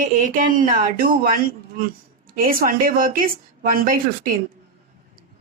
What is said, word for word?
A can uh, do one, A's one day work is one by fifteen.